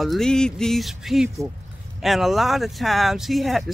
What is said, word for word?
lead these people. And a lot of times he had to